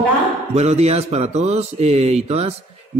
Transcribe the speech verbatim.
Hola. Buenos días para todos eh, y todas.